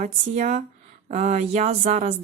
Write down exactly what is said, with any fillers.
Я зараз